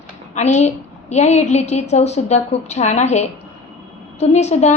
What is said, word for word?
आणि या इडलीची चवसुद्धा खूप छान आहे. तुम्हीसुद्धा